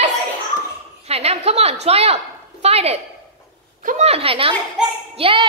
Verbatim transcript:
Hải Nam, come on, try out. Fight it. Come on, Hải Nam. Yeah.